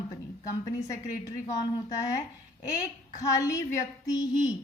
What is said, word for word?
Company company secretary कौन होता है? एक खाली व्यक्ति ही